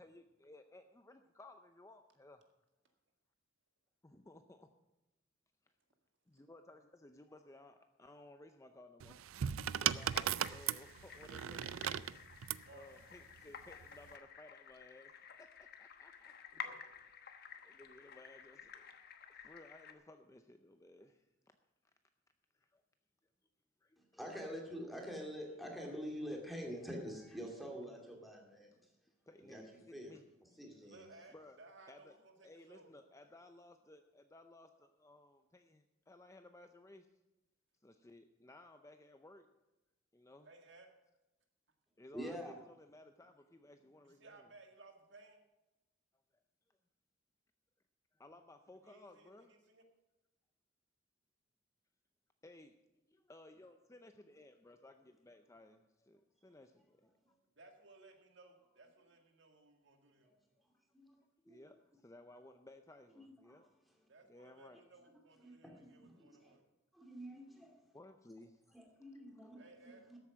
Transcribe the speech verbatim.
you, you really can call him if you want. Yeah. You want to talk? I said, you must say, I, I don't want to race my car no more. What is it? Oh, pick, pick, pick the dog out of fight on my ass. Nigga, in my ass yesterday. Real, I ain't even fuck with that shit though, man. I can't let you. I can't let. I can't believe you let Peyton take this, your soul out your body, man. Peyton got you feel sick, man. Bro, after, hey, listen up. After I lost the, after I lost the, um, Peyton, hell, I ain't had nobody to race. So shit. Now I'm back at work. You know. It's only, yeah. It's only a matter of time for people actually want to race. You see how bad you lost the Peyton? I lost my four cars, bro. Hey. Uh, yo, send that shit to Ed, bro, so I can get back tired. Shit. Send that shit to Ed. That's what let me know. That's what let me know what we were gonna do to him. Yep. So that's why I wasn't back tired. Yep. That's yeah, what right. Let me know what we're gonna do to him and get what's going on. Boy, please. Hey, Ed.